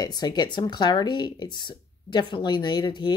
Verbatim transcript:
So get some clarity. It's definitely needed here.